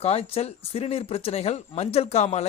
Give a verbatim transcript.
காய்ச்சல், சிறுநீர் பிரச்சனைகள், மஞ்சள் காமாலை